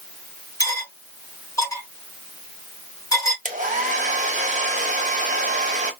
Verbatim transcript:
(no speech)